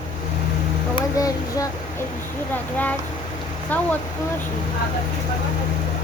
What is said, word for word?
Quando ele, já, ele gira a grade, só o outro puxa.